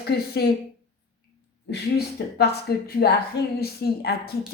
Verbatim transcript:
que c'est juste parce que tu as réussi à quitter